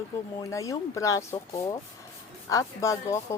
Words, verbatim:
ko muna yung braso ko at bago ako